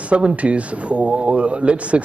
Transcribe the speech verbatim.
seventies or late sixties.